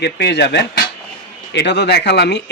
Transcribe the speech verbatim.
পেয়ে যাবেন। এটা তো দেখালামই।